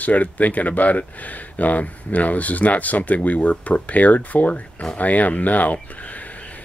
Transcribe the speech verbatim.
started thinking about it. Um, you know, this is not something we were prepared for. Uh, I am now.